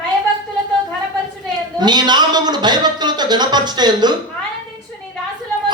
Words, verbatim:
భయభక్తులతో ఘనపరచుటయందు నీ నామమును భయభక్తులతో ఘనపరచుటయందు